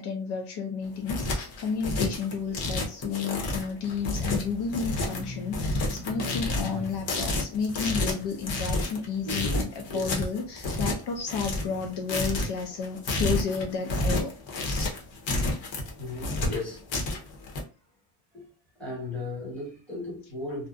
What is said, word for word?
attend virtual meetings. Communication tools like Zoom, uh, Teams, and Google Meet function smoothly on laptops, making global interaction easy and affordable. Laptops have brought the world closer, closer than ever. Yes, and uh, the, the, the more